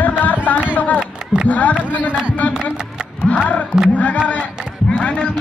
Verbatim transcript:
तालियों को स्वागत के लिए हर जगह में